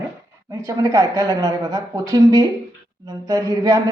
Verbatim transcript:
याच्यामध्ये काय काय लागणार आहे बघा. कोथिंबीर, नंतर हिरव्या